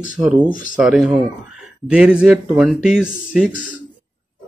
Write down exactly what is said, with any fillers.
हरूफ सारे हों. There is a twenty-six